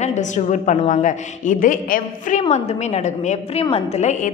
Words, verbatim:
Distribute பண்ணுவாங்க. இது every மந்த்துமே நடக்கும். எவ்ரி மந்தில்